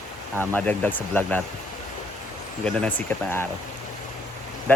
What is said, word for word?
uh, madagdag sa vlog natin. Ang ganda ng sikat ng araw.